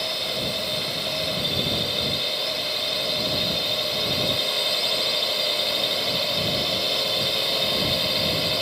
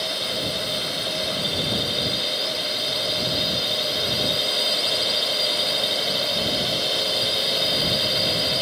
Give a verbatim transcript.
(no speech)